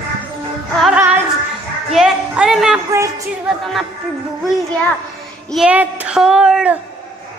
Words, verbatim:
और आज ये, अरे मैं आपको एक चीज़ बताना भूल गया, ये थर्ड